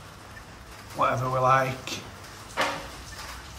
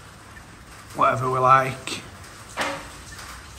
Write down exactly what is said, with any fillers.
whatever we like.